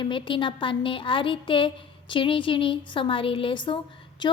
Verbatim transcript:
મેથીના પાનને આ રીતે ઝીણી ઝીણી સમારી લેશું। જો